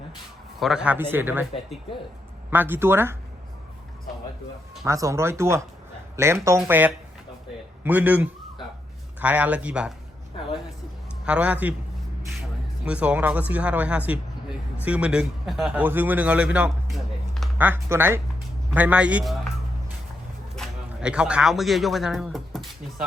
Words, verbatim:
ขอราคาพิเศษได้ไหมมากี่ตัวนะสองร้อยตัวมาสองร้อยตัวแหลมตรงเป็ดมือหนึ่งขายอันละกี่บาทห้าร้อยห้าสิบห้าร้อยห้าสิบมือสองเราก็ซื้อห้าร้อยห้าสิบซื้อมือหนึ่งโอ้ซื้อมือหนึ่งเอาเลยพี่น้องฮะตัวไหนใหม่ๆอีกไอ้ขาวๆเมื่อกี้ยกไปทางไหน